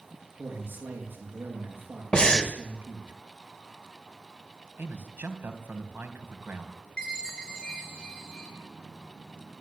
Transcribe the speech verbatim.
holding slaves and bearing their flocks. Amos jumped up from the pine-covered ground.